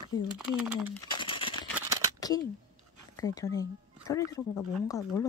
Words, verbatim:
여기에는 키링 그 전에 털이 들어간 거 뭔가 몰라